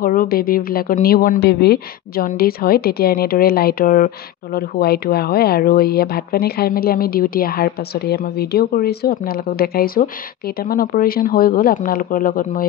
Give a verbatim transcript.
সৰু বেবীবিলাকৰ নিউ বৰ্ণ বেবীৰ জণ্ডিছ হয় তেতিয়া এনেদৰে লাইটৰ তলত শুৱাই থোৱা হয়। আৰু এয়া ভাত পানী খাই মেলি আমি ডিউটি অহাৰ পাছত এয়া মই ভিডিঅ' কৰিছোঁ, আপোনালোকক দেখাইছোঁ। কেইটামান অপাৰেশ্যন হৈ গ'ল, আপোনালোকৰ লগত মই